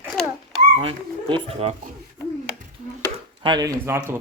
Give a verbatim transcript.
Ой, по страху. Хай, Лені, знала телефон.